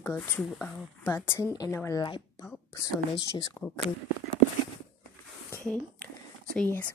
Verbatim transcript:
go to our button and our light bulb. So let's just go click. Okay, so yes,